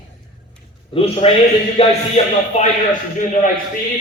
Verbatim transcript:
Loose reins, as you guys see, I'm not fighting or doing the right speed.